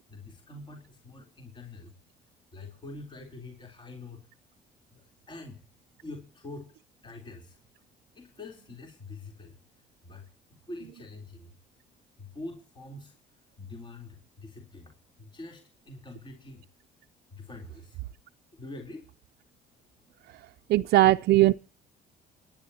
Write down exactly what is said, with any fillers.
The discomfort is more internal. Like when you try to hit a high note and your throat tightens, it feels less visible but equally challenging. Both forms demand discipline, just in completely different ways. Do you agree? Exactly.